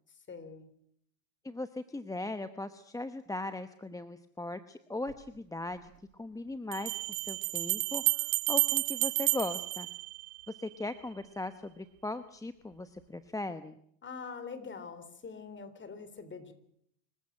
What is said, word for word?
sei. Se você quiser, eu posso te ajudar a escolher um esporte ou atividade que combine mais com seu tempo ou com o que você gosta. Você quer conversar sobre qual tipo você prefere? Ah, legal. Sim, eu quero receber dicas